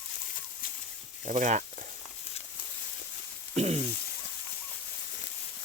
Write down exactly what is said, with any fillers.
ไปบ้างละ